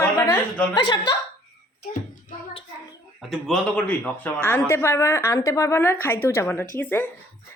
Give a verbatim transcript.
আনতে পারবা আনতে পারবা না, খাইতেও যাবা না, ঠিক আছে?